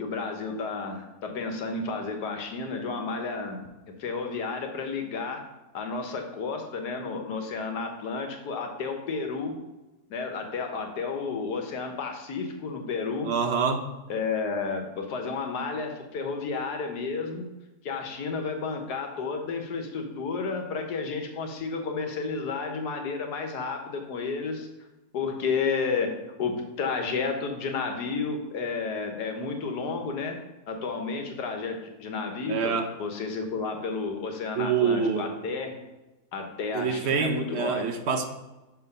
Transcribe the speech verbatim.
que o Brasil está tá pensando em fazer com a China, de uma malha ferroviária para ligar a nossa costa, né, no, no Oceano Atlântico até o Peru, né, até, até o Oceano Pacífico no Peru, uhum. é, fazer uma malha ferroviária mesmo, que a China vai bancar toda a infraestrutura para que a gente consiga comercializar de maneira mais rápida com eles, porque o trajeto de navio é, é muito longo, né? Atualmente o trajeto de navio, é. você circular pelo Oceano Atlântico o... até, até a eles China vêm, é muito longo. É, eles passam,